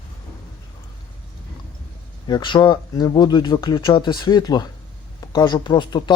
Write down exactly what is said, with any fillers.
Якщо не будуть виключати світло, покажу просто так.